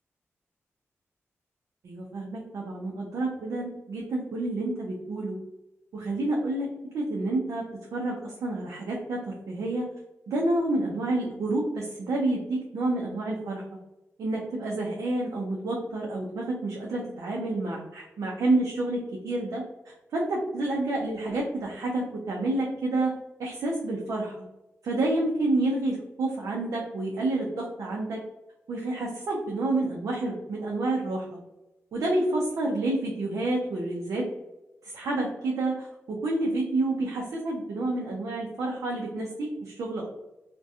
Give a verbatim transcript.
أيوه فاهماك طبعًا، ومقدّرة كده جدًا كل اللي أنت بتقوله، وخلّيني أقول لك فكرة إن أنت بتتفرّج أصلًا على حاجات كده ترفيهية، ده نوع من أنواع الهروب، بس ده بيدّيك نوع من أنواع الفرحة، إنك تبقى زهقان أو متوتّر أو دماغك مش قادرة تتعامل مع ح مع حِمل الشغل الكتير ده، فأنت بتلجأ للحاجات تضحّكك وتعمل لك كده إحساس بالفرحة، فده يمكن يلغي الخوف عندك ويقلل الضغط عندك، ويخ يحسّسك بنوع من أنواح ال من أنواع الراحة. وده بيفسّر ليه الفيديوهات والريلزات بتسحبك كده، وكل فيديو بيحسّسك بنوع من أنواع الفرحة اللي بتنسّيك الشغل أصلًا.